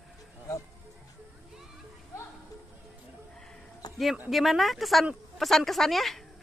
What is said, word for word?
Gimana kesan pesan-kesannya?